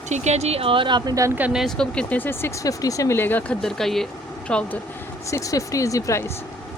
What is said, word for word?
ठीक है जी। और आपने डन करना है इसको कितने से, सिक्स फिफ्टी से मिलेगा खद्दर का ये trouser, six fifty is the price.